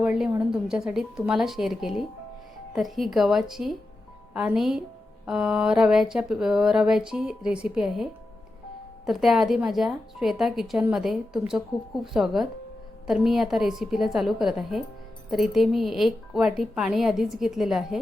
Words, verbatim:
आवडली म्हणून तुमच्यासाठी तुम्हाला शेअर केली। तर ही गव्हाची आणि रव्याच्या रव्याची रेसिपी आहे। तर त्याआधी माझ्या श्वेता किचनमध्ये तुमचं खूप खूप स्वागत। तर मी आता रेसिपीला चालू करत आहे। तर इथे मी एक वाटी पाणी आधीच घेतलेलं आहे।